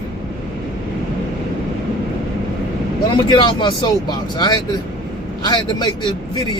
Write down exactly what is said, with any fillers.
But I'm gonna get off my soapbox. I had to, I had to make this video.